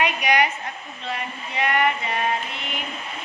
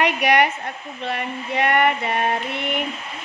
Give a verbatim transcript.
Hai guys, aku belanja dari